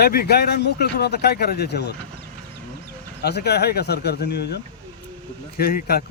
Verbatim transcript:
साहेब गायरान मोकळं करून आता काय करायचं याच्यावर असं काय आहे का सरकारचं नियोजन? हे ही का